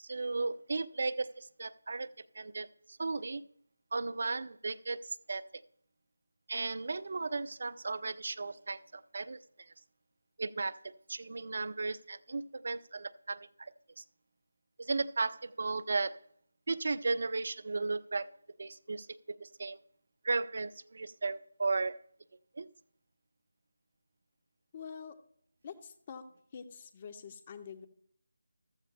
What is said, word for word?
to leave legacies that aren't dependent solely on one decade's aesthetic. And many modern songs already show signs of timelessness, with massive streaming numbers and influence on upcoming artists. Isn't it possible that future generation will look back at today's music with the same reverence we reserved for the eighties? Well, let's talk hits versus underground.